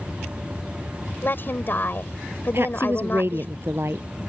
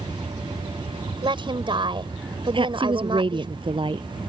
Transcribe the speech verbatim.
Let him die. But then Patsy I was will not radiant with delight.